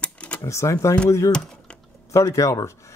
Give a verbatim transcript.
And the same thing with your thirty calibers.